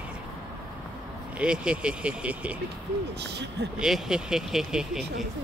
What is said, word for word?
Big fish.